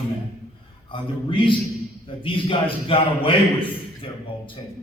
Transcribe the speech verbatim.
men. Uh, the reason that these guys got away with their bolting